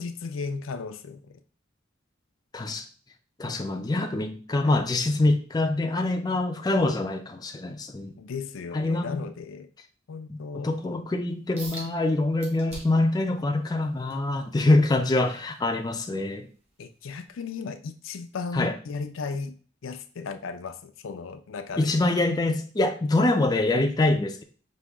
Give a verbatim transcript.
実現可能ですよね。たし確か、ま、にはくみっか、まあ、実質みっかであれば、不可能じゃないかもしれないですね。ですよね。な台湾ので、ほんとどこの国行ってもな、いろんなみや回りたいとこあるからなっていう感じはありますね。え、逆に今一番はい。やりたいやつってなんかあります？その中で。一番やりたいです。いや、どれもね、やりたいんです